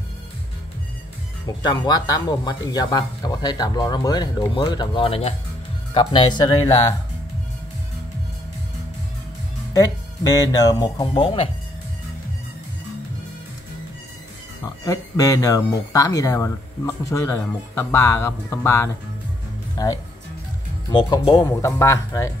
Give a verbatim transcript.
một trăm oát tám ohm máy tinh dao băng. Các bạn thấy trạm lo nó mới này, độ mới của trạm lo này nha. Cặp này series là S B N một không bốn này. S B N một tám gì này mà mắc số này là một tám ba, một tám ba này. Đấy. một không bốn một tám ba đấy.